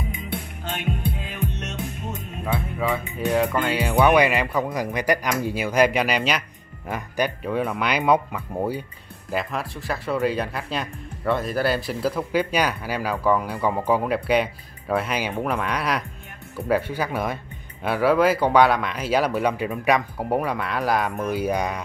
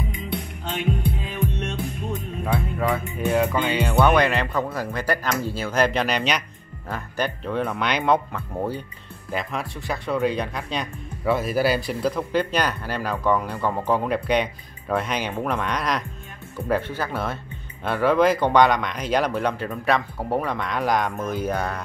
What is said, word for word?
Rồi, rồi thì con này quá quen rồi, em không có cần phải test âm gì nhiều thêm cho anh em nhé. À, test chủ yếu là máy móc, mặt mũi đẹp hết, xuất sắc sorry cho anh khách nha. Rồi thì tới đây em xin kết thúc clip nha. Anh em nào còn em còn một con cũng đẹp keng. Rồi hai nghìn bốn La Mã ha, cũng đẹp xuất sắc nữa. À, đối với con ba La Mã thì giá là mười lăm triệu năm trăm, con bốn La Mã là mười